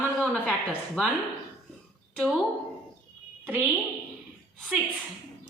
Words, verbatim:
కామన్గా ఉన్న factors one two three six